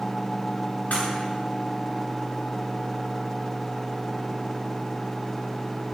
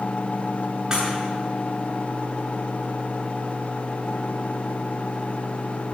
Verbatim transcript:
(no speech)